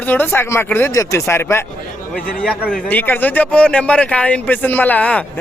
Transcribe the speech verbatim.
చూడు సగం అక్కడ చూసి చెప్తుంది సరిపా ఇక్కడ చూసి చెప్పు నెంబర్ వినిపిస్తుంది మళ్ళా.